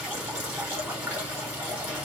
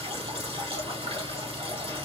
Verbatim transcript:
(no speech)